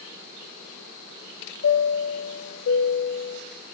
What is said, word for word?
(no speech)